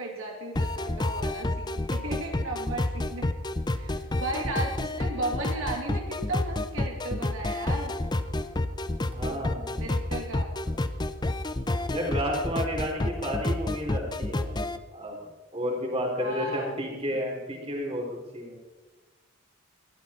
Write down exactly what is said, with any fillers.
बैठ जाती हूँ नंबर तीन भाई रात उसने बबन रानी ने कितना मस्त कैरेक्टर बनाया यार। हाँ दिलकर का जब राजकुमारी रानी की सारी मूवीज अच्छी है। और भी बात करें जैसे हम पीके है, पीके भी बहुत अच्छी है।